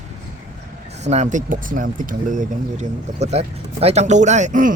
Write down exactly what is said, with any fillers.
สนามติ๊กบกสนามติ๊กจังเลยจังเลยจังกับกดได้ได้จังดูได้